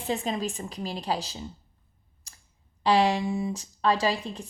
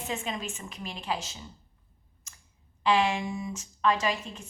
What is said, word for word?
there's going to be some communication. And I don't think it's